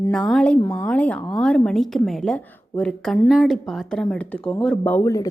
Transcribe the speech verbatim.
நாளை மாலை ஆறு மணிக்கு மேலே ஒரு கண்ணாடி பாத்திரம் எடுத்துக்கோங்க, ஒரு பவுல் எடுத்து